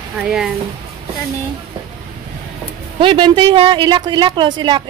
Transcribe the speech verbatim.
Ayan. Kani. Hoy, bantay ha. Ilak, ilak, Rose, ilak.